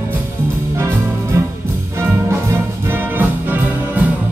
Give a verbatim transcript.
(no speech)